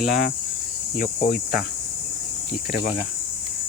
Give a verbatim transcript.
ला यो कोयता इकडे बघा